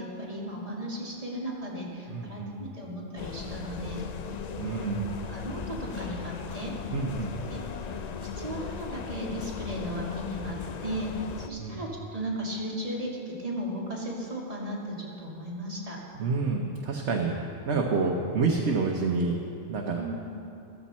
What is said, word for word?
やっぱり今お話ししてる中で改めて思ったりしたので、うん、なんかノートとかに貼って、うん、で必要なのだけディスプレイの脇に貼って、そしたらちょっとなんか集中できて手も動かせそうかなってちょっと思いました。うん、確かになんかこう無意識のうちになんか